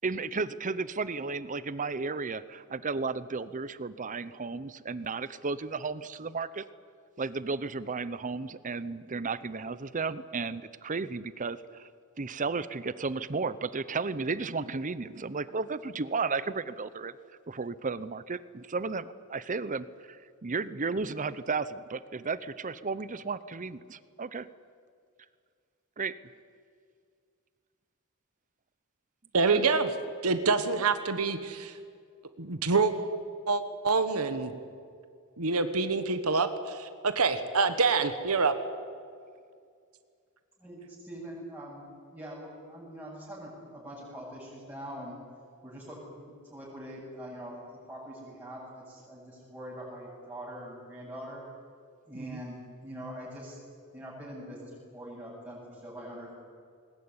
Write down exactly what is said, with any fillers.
Because because it's funny, Elaine, like in my area, I've got a lot of builders who are buying homes and not exposing the homes to the market. Like the builders are buying the homes and they're knocking the houses down. And it's crazy because these sellers could get so much more, but they're telling me they just want convenience. I'm like, well, if that's what you want, I can bring a builder in before we put it on the market. And some of them, I say to them, you're you're losing a hundred thousand, but if that's your choice, well, we just want convenience. Okay, great. There we go. It doesn't have to be drawn and, you know, beating people up. Okay, uh, Dan, you're up. Hey, Stephen. Um, yeah, I'm, you know, I'm just having a bunch of health issues now, and we're just looking to liquidate, uh, you know, the properties we have. It's, I'm just worried about my daughter and granddaughter, and you know, I just, you know, I've been in the business before. You know, I've done for sale by owner